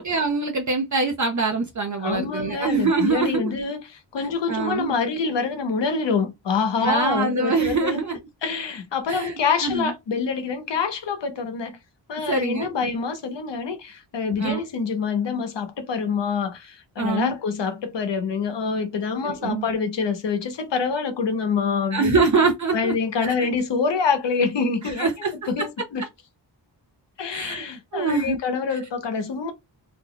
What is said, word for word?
அவங்களுக்கு டெம்ப்ட் ஆகி சாப்பிட ஆரம்பிச்சுட்டாங்க போல ஆமாங்க. இருக்குங்க. அந்த பிரியாணி வந்து கொஞ்சம் ஆ. கொஞ்சமா நம்ம அருகில் வரத நம்ம உணர்கிறோம். ஆஹா! ஆ அந்த மாரி வந்து அப்பதான் வந்து கேஷுவலா பெல் அடிக்கிறாங்க. கேஷுவலா போய் தொறந்தேன். ஆ சரிங்க. என்ன பாய்ம்மா சொல்லுங்க. உடனே அ ஆ. பிரியாணி செஞ்சேம்மா, இந்தாம்மா சாப்பிட்டு பாரும்மா. அ ஆ. நல்லாருக்கும் சாப்பிட்டு பாரு அப்டிங்க. ஆ இப்பதாம்மா சரிங்க. சாப்பாடு வச்சு ரசம் வச்சு, சரி பரவால்ல குடுங்கம்மா அப்டின்னு. அது என் கணவர் "ஏன்டி சோறே ஆக்கலையேடி ஏன்டி இப்ப போய் சொல்ற?" அ என் கணவர் இருப்பா கடை சும்மா